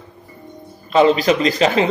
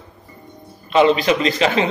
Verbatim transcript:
Kalau bisa beli sekarang